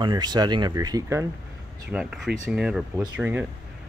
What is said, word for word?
on your setting of your heat gun, so you're not creasing it or blistering it.